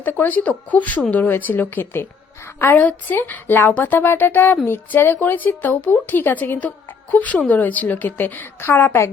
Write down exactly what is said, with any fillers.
করেছি তো খুব সুন্দর হয়েছিল খেতে। আর হচ্ছে লাউ পাতা বাটাটা মিক্সচারে করেছি তবু ঠিক আছে, কিন্তু খুব সুন্দর হয়েছিল খেতে, খারাপ এক